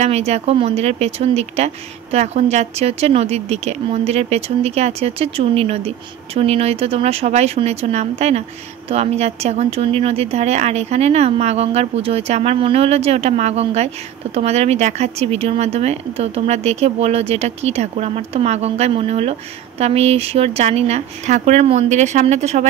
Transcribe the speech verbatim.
আমি দেখো মন্দিরের পেছন দিকটা। তো এখন যাচ্ছি হচ্ছে নদীর দিকে। মন্দিরের পেছন দিকে আছে হচ্ছে চূর্ণী নদী। চূর্ণী নদী তো তোমরা সবাই শুনেছো নাম, তাই না? তো আমি যাচ্ছি এখন চূর্ণী নদীর ধারে। আর এখানে না মা গঙ্গার পুজো হয়েছে। আমার মনে হলো যে ওটা মা গঙ্গায়, তো তোমাদের আমি দেখাচ্ছি ভিডিওর মাধ্যমে। তো তোমরা দেখে বলো যে এটা কী ঠাকুর। আমার তো মা গঙ্গায় মনে হলো, তো আমি শিওর জানি না। ঠাকুরের মন্দিরের সামনে তো সবাই